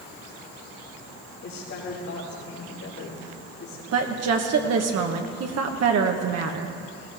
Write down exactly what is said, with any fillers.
His scattered thoughts came together. But just at this moment, he thought better of the matter.